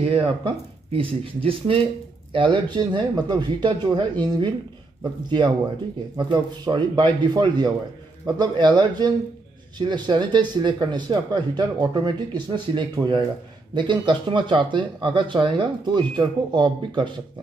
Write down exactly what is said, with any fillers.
है आपका P six, जिसमें एलर्जिन है, मतलब हीटर जो है इनबिल्ट दिया हुआ है, ठीक है, मतलब सॉरी बाय डिफ़ॉल्ट दिया हुआ है। मतलब एलर्जिन सिलेक्ट सैनिटाइज सिलेक्ट करने से आपका हीटर ऑटोमेटिक इसमें सिलेक्ट हो जाएगा, लेकिन कस्टमर चाहते हैं अगर चाहेगा तो हीटर को ऑफ भी कर सकता है।